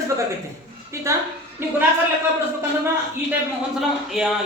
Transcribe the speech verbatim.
ಬರಬೇಕಾಗುತ್ತೆ. ಆಯ್ತಾ? ನೀವು ಗುಣಾಕಾರ ಲೆಕ್ಕ ಬಿಡಿಸ್ಬೇಕಂದ್ರೆ ಈ ಟೈಪ್ ಒಂದ್ಸಲ